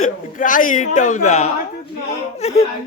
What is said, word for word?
काय हिट होता